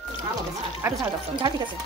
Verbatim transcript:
আরো ঝাল দাও, ঝাল ঠিক আছে।